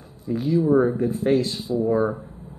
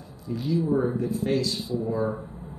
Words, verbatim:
You were a good face for